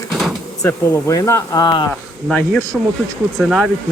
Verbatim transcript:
це половина, а на гіршому точку це навіть